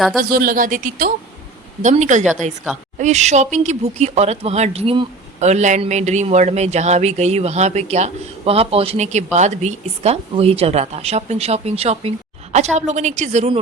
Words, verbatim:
ज़्यादा जोर लगा देती तो दम निकल जाता इसका। अब ये शॉपिंग की भूखी औरत वहाँ ड्रीम लैंड में, ड्रीम वर्ल्ड में जहाँ भी गई वहाँ पे क्या, वहाँ पहुँचने के बाद भी इसका वही चल रहा था, शॉपिंग शॉपिंग शॉपिंग। अच्छा, आप लोगों ने एक चीज़ ज़रूर